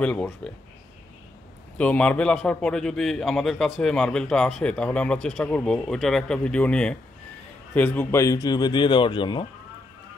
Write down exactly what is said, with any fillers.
Marble বসবে। তো marble আসার পরে যদি আমাদের কাছে মার্বেলটা আসে তাহলে আমরা চেষ্টা করব ওইটার একটা ভিডিও নিয়ে ফেসবুক বা ইউটিউবে দিয়ে দেওয়ার জন্য।